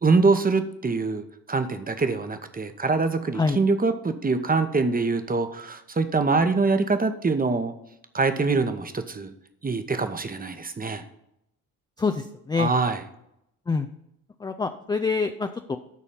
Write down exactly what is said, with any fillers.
運動するっていう観点だけではなくて、体づくり、はい。筋力アップっていう観点で言うと、そういった周りのやり方っていうのを変えてみるのも一ついい手かもしれないですね。そうですよね。はい。うん。だから、まあ、それで、まあ、ちょっと